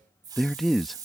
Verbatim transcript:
There it is.